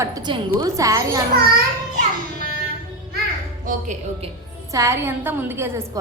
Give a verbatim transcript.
పట్టు చెంగు sari okay okay sari అంతా ముందుకేసేసుకో.